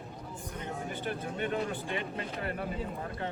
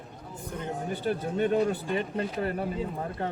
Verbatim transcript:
minister Zameer ಅವರು statement ಏನೋ ನಿಮ್ಗೆ ಮಾಡ್ಕ